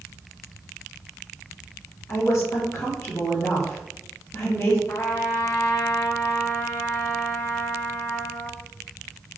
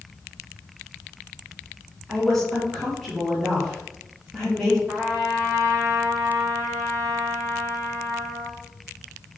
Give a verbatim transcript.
I was uncomfortable enough. I made